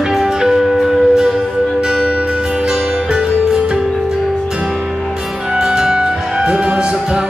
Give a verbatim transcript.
It was about